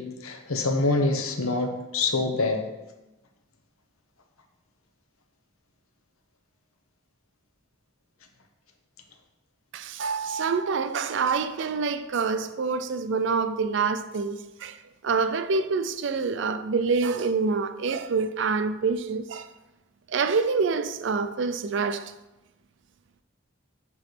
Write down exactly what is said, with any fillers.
Someone is not so bad. Sometimes I feel like uh, sports is one of the last things uh, where people still uh, believe in uh, effort and patience. Everything else uh, feels rushed.